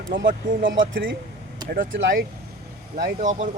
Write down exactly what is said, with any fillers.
নম্বর two number three, এটা হচ্ছে light light off